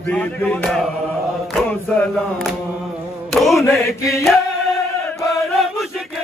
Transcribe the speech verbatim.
बिना तो सलाम तूने किया